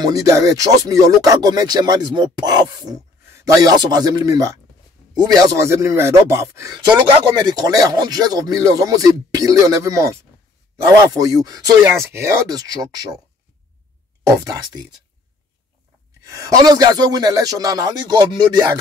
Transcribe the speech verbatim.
money direct. Trust me, your local government chairman is more powerful than your House of Assembly member. Who be House of Assembly member? I don't bath. So local government, they collect hundreds of millions, almost a billion every month. Now what for you? So he has held the structure of that state. All those guys who win election now, only God know they are